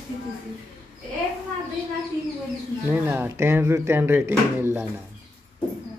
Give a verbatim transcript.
नहीं ना ten to ten rating मिल रहा ना